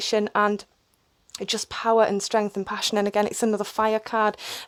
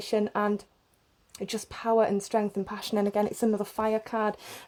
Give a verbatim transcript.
and just power and strength and passion. And again, it's another fire card.